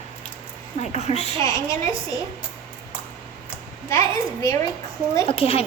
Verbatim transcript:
My gosh. Okay, I'm gonna see. That is very clicky. Okay, hi.